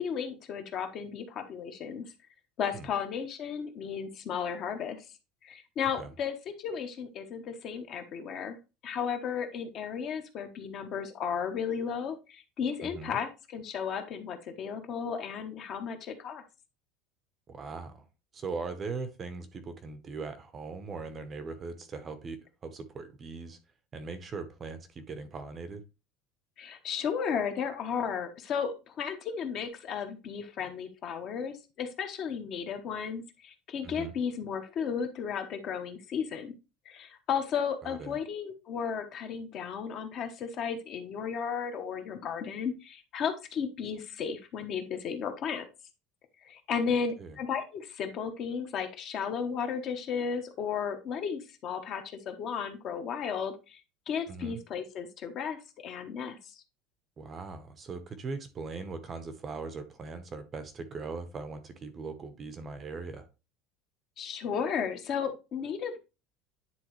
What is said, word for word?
be linked to a drop in bee populations. Less Hmm. pollination means smaller harvests. Now, Okay. the situation isn't the same everywhere. However, in areas where bee numbers are really low, these Hmm. impacts can show up in what's available and how much it costs. Wow. So are there things people can do at home or in their neighborhoods to help you help support bees and make sure plants keep getting pollinated? Sure, there are. So, planting a mix of bee-friendly flowers, especially native ones, can give Hmm. bees more food throughout the growing season. Also, Got it. avoiding or cutting down on pesticides in your yard or your garden helps keep bees safe when they visit your plants. And then See. providing simple things like shallow water dishes or letting small patches of lawn grow wild gives bees Hmm. places to rest and nest. Wow. So could you explain what kinds of flowers or plants are best to grow if I want to keep local bees in my area? Sure. So native